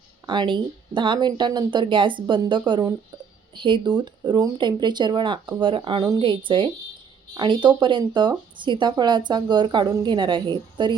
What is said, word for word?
आणि दहा मिनटानंतर गॅस बंद करून हे दूध रूम टेम्परेचरवर वर आणून घ्यायचं आहे आणि तोपर्यंत सीताफळाचा गर काढून घेणार आहे. तर